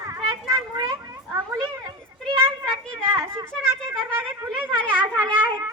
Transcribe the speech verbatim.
प्रयत्नांमुळे मुली स्त्रियांसाठी शिक्षणाचे दरवाजे खुले झाले झाले आहेत.